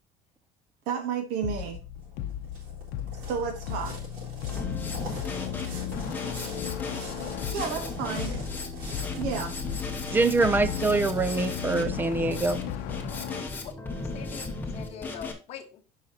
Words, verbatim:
That might be me. So let's talk. Yeah, that's fine. Yeah. Ginger, am I still your roomie for San Diego? San Diego. Wait,